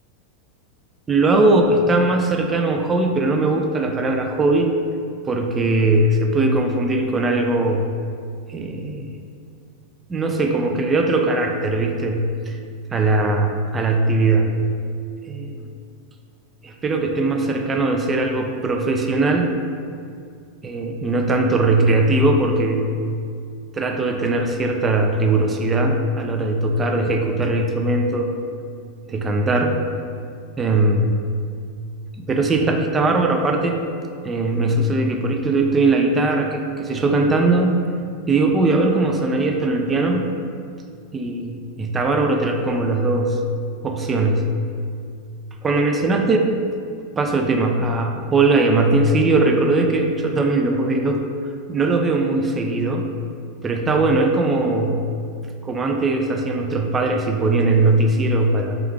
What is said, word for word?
Lo hago, está más cercano a un hobby, pero no me gusta la palabra hobby porque se puede confundir con algo, eh, no sé, como que le da otro carácter, ¿viste? A la, a la actividad. Eh, espero que esté más cercano de ser algo profesional eh, y no tanto recreativo porque trato de tener cierta rigurosidad a la hora de tocar, de ejecutar el instrumento, de cantar. Em, pero sí, está, está bárbaro. Aparte, eh, me sucede que por esto estoy, estoy en la guitarra, qué, qué sé yo, cantando, y digo, uy, a ver cómo sonaría esto en el piano, y está bárbaro tener como las dos opciones. Cuando mencionaste, paso de tema, a Olga y a Martín Sirio, recordé que yo también los veo, no los veo muy seguido, pero está bueno, es como, como antes hacían nuestros padres y ponían el noticiero para